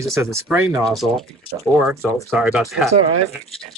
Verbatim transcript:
use this as a spray nozzle, or, so sorry about that. That's all right.